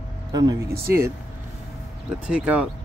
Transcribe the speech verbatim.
I don't know if you can see it, the takeout